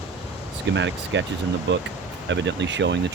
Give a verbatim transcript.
schematic sketches in the book, evidently showing the